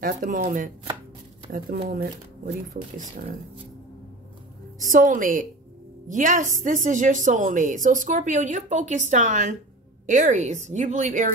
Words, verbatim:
At the moment. At the moment. What are you focused on? Soulmate. Yes, this is your soulmate. So Scorpio, you're focused on Aries. You believe Aries